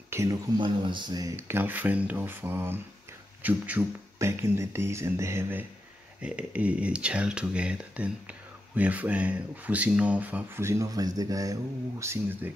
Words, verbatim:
Keno Khumalo was a girlfriend of um, Jub Jub back in the days, and they have a, a, a child together. Then we have uh, Fusinova. Fusinova is the guy who sings the